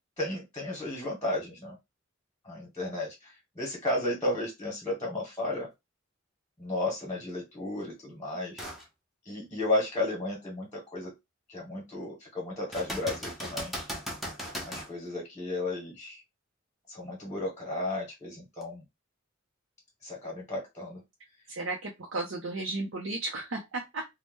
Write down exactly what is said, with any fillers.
Tem tem as suas desvantagens, né, a internet. Nesse caso aí, talvez tenha sido até uma falha nossa, né, de leitura e tudo mais. E e eu acho que a Alemanha tem muita coisa que é muito fica muito atrás do Brasil também. As coisas aqui, elas são muito burocráticas, então isso acaba impactando. Será que é por causa do regime político?